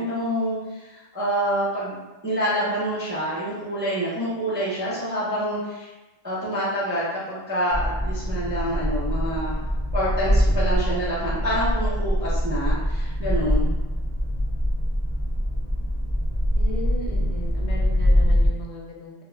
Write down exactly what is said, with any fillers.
Nung, ah, 'pag nilalaban mo siya yung kulay niya kumukulay siya so habang, ah, tumatagal kapagka at least man lang ano mga four times pa lang siya nalaman parang kumukupas na, gano'n. Hmm, mm. Meron nga naman yung mga gano'ng